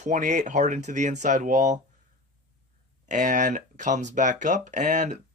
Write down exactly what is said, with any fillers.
twenty-eight hard into the inside wall, and comes back up, and